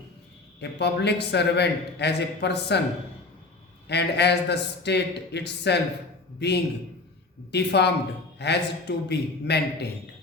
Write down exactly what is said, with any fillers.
A public servant as a person and as the state itself being deformed has to be maintained.